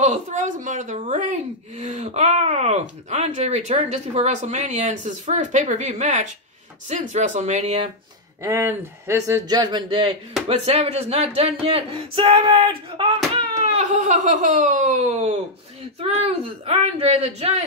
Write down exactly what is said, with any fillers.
Oh, throws him out of the ring. Oh, Andre returned just before WrestleMania, and it's his first pay-per-view match since WrestleMania. And this is Judgment Day. But Savage is not done yet. Savage! Oh! oh! Through Andre the Giant.